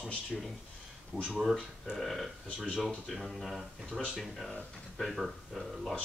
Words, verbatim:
a student whose work uh, has resulted in an uh, interesting uh, paper uh, last